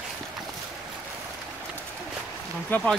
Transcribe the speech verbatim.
Donc là, par